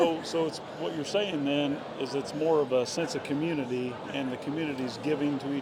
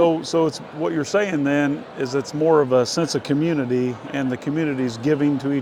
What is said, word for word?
So, so it's what you're saying then is it's more of a sense of community, and the community is giving to each